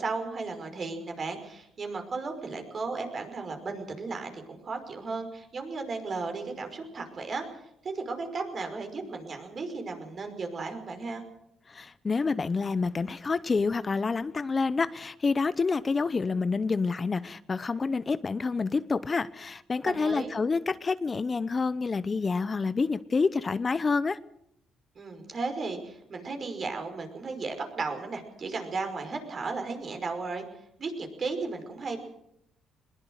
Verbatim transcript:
sâu hay là ngồi thiền nè bạn. Nhưng mà có lúc thì lại cố ép bản thân là bình tĩnh lại thì cũng khó chịu hơn, giống như đang lờ đi cái cảm xúc thật vậy á. Thế thì có cái cách nào có thể giúp mình nhận biết khi nào mình nên dừng lại không bạn ha? Nếu mà bạn làm mà cảm thấy khó chịu hoặc là lo lắng tăng lên đó, thì đó chính là cái dấu hiệu là mình nên dừng lại nè, và không có nên ép bản thân mình tiếp tục ha. Bạn có Đồng thể là ý. thử cái cách khác nhẹ nhàng hơn, như là đi dạo hoặc là viết nhật ký cho thoải mái hơn á. Ừm, thế thì mình thấy đi dạo mình cũng thấy dễ bắt đầu nữa nè, chỉ cần ra ngoài hít thở là thấy nhẹ đầu rồi. Viết nhật ký thì mình cũng hay